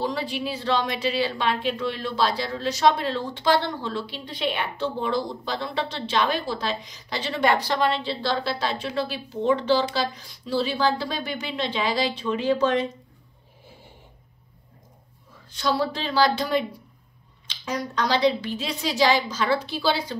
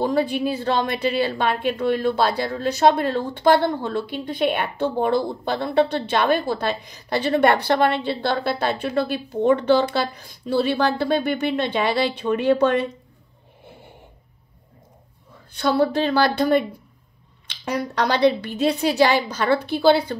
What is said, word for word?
কোনো জিনিস র মেটেরিয়াল মার্কেট রইলো, বাজার রইলো, সবই রইলো, উৎপাদন হলো, কিন্তু সেই এত বড় উৎপাদনটা তো যাবে কোথায়? তার জন্য ব্যবসা বাণিজ্যের দরকার, তার জন্য কি পোর্ট দরকার, নদীর মাধ্যমে বিভিন্ন জায়গায় ছড়িয়ে পড়ে, সমুদ্রের মাধ্যমে আমাদের বিদেশে যায়। ভারত কি করে?